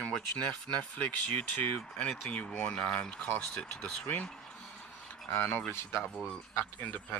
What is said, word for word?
You can watch Netflix, YouTube, anything you want, and cast it to the screen, and obviously that will act independent.